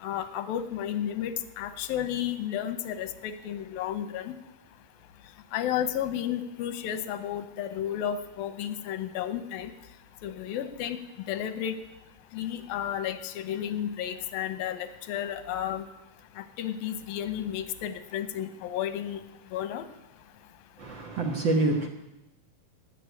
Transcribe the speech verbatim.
uh, about my limits actually learns a respect in long run. I also been curious about the role of hobbies and downtime. So, do you think deliberately uh, like scheduling breaks and uh, lecture um activities really makes the difference in avoiding burnout? Absolutely.